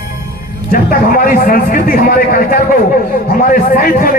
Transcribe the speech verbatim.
जब तक हमारी संस्कृति, हमारे कल्चर को, हमारे साहित्य